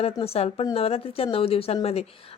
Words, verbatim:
करत नसाल, पण नवरात्रीच्या नऊ दिवसांमध्ये